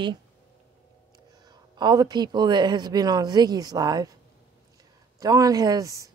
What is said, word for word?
all the people that has been on Ziggy's live. Dawn has